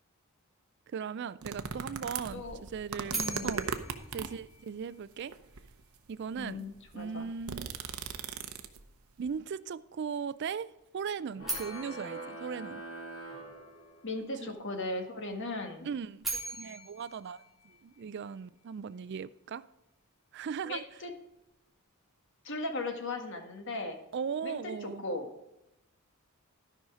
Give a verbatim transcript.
그러면 내가 또 한번 주제를 어, 제시, 제시해볼게. 이거는 음, 민트 초코 대 소래눈. 그 음료수 알지? 소래눈. 민트 초코 대 소리는 음, 그 중에 뭐가 더 나은지 의견 한번 얘기해볼까? 민트 둘 다 별로 좋아하진 않는데 오, 민트 오. 초코